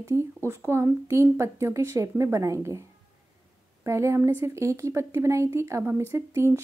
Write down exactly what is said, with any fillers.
थी उसको हम तीन पत्तियों की शेप में बनाएंगे। पहले हमने सिर्फ एक ही पत्ती बनाई थी, अब हम इसे तीन